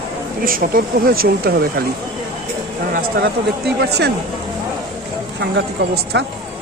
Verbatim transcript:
একটু সতর্ক হয়ে চলতে হবে খালি, কারণ রাস্তাটা তো দেখতেই পাচ্ছেন সাংঘাতিক অবস্থা।